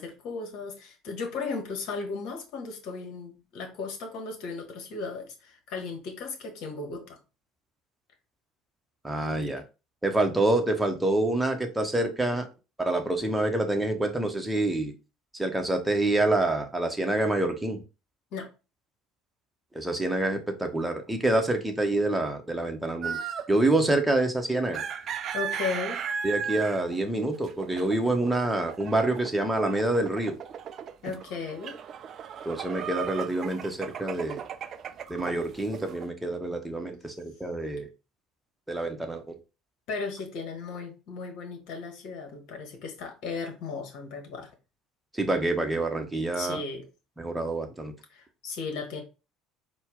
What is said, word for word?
hacer cosas. Entonces yo, por ejemplo, salgo más cuando estoy en la costa, cuando estoy en otras ciudades calienticas que aquí en Bogotá. Ah, ya. Te faltó, te faltó una que está cerca para la próxima vez que la tengas en cuenta. No sé si, si alcanzaste a ir a la, a la Ciénaga de Mallorquín. No. Esa ciénaga es espectacular y queda cerquita allí de la, de la ventana al mundo. Yo vivo cerca de esa ciénaga. Ok. Estoy aquí a diez minutos porque yo vivo en una, un barrio que se llama Alameda del Río. Ok. Entonces me queda relativamente cerca de, de Mallorquín y también me queda relativamente cerca de, de la ventana al mundo. Pero sí tienen muy, muy bonita la ciudad. Me parece que está hermosa, en verdad. Sí, ¿para qué? ¿Para qué? Barranquilla ha Sí, mejorado bastante. sí, la tiene.